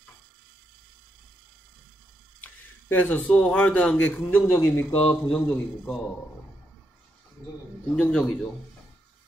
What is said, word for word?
그래서 so hard한 게 긍정적입니까? 부정적입니까? 긍정적입니다. 긍정적이죠.